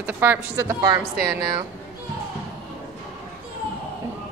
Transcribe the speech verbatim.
At the farm, she's at the farm stand now.